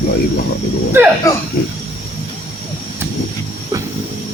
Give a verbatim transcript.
La ilahe illallah.